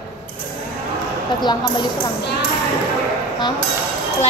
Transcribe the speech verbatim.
Satu langkah maju serang. Hah?